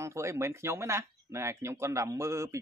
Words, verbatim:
thôi mình nhóm ấy nè này nhóm con đầm mơ bị